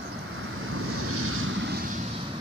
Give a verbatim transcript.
(no speech)